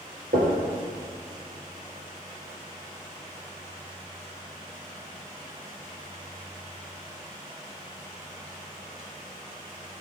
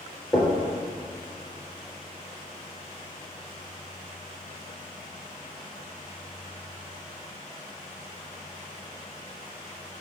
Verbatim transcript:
(no speech)